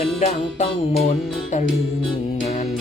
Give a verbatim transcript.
ดังต้องมนตะลึงงัน